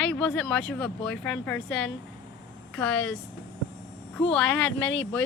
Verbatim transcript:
I wasn't much of a boyfriend person, cause cool, I had many boyfriends.